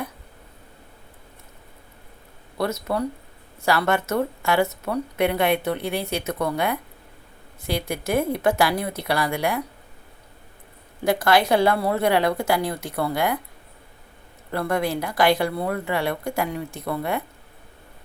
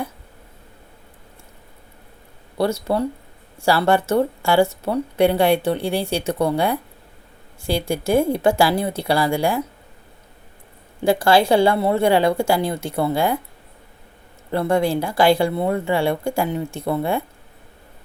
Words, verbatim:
ஒரு ஸ்பூன் சாம்பார் தூள், அரை ஸ்பூன் பெருங்காயத்தூள் இதையும் சேர்த்துக்கோங்க. சேர்த்துட்டு இப்போ தண்ணி ஊற்றிக்கலாம். அதில் இந்த காய்கள்லாம் மூழ்கிற அளவுக்கு தண்ணி ஊற்றிக்கோங்க. ரொம்ப வேண்டாம், காய்கள் மூழ்கிற அளவுக்கு தண்ணி ஊற்றிக்கோங்க.